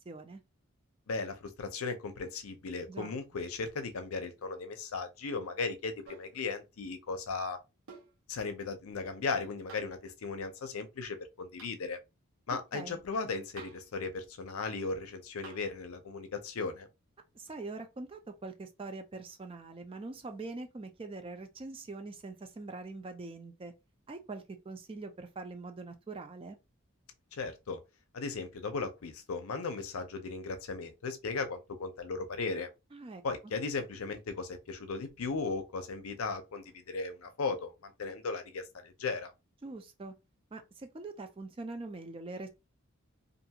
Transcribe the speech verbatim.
Zione. Beh, la frustrazione è comprensibile. Già. Comunque cerca di cambiare il tono dei messaggi o magari chiedi prima ai clienti cosa sarebbe da, da cambiare, quindi magari una testimonianza semplice per condividere. Ma hai già Okay. provato a inserire storie personali o recensioni vere nella comunicazione? Ma sai, ho raccontato qualche storia personale, ma non so bene come chiedere recensioni senza sembrare invadente. Hai qualche consiglio per farlo in modo naturale? Certo, ad esempio, dopo l'acquisto, manda un messaggio di ringraziamento e spiega quanto conta il loro parere. Ah, Poi ecco. chiedi semplicemente cosa è piaciuto di più o cosa invita a condividere una foto, mantenendo la richiesta leggera. Giusto. Ma secondo te funzionano meglio le